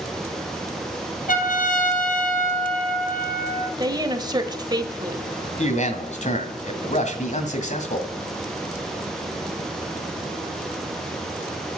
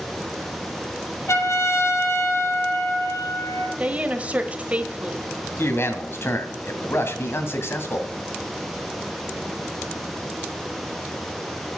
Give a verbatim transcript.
Diana searched faithfully. Few animals turned, but the rush be unsuccessful.